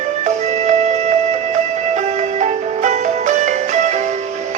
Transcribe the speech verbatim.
(no speech)